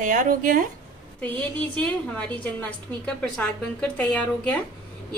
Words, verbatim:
तैयार हो गया है। तो ये लीजिए, हमारी जन्माष्टमी का प्रसाद बनकर तैयार हो गया है।